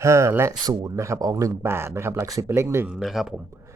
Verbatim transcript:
ห้าและศูนย์นะครับออกหนึ่งแปดนะครับหลักสิบเป็นเลขหนึ่งนะครับผม